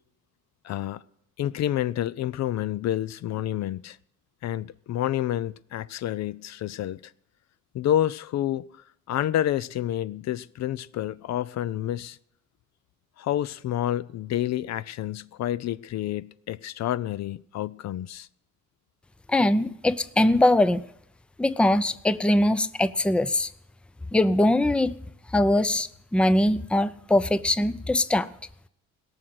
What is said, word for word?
Uh, Incremental improvement builds monument, and monument accelerates result. Those who underestimate this principle often miss how small daily actions quietly create extraordinary outcomes. And it's empowering because it removes excesses. You don't need hours, money, or perfection to start.